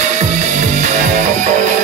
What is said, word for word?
(no speech)